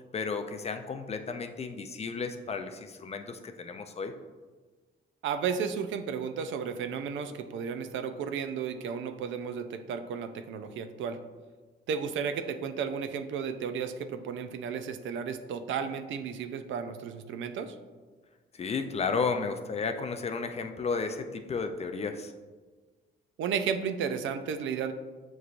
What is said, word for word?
pero que sean completamente invisibles para los instrumentos que tenemos hoy? A veces surgen preguntas sobre fenómenos que podrían estar ocurriendo y que aún no podemos detectar con la tecnología actual. ¿Te gustaría que te cuente algún ejemplo de teorías que proponen finales estelares totalmente invisibles para nuestros instrumentos? Sí, claro, me gustaría conocer un ejemplo de ese tipo de teorías. Un ejemplo interesante es la idea